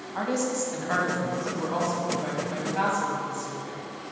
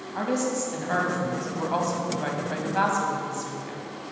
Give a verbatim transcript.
Artists and art rooms were also provided by Basil Institute.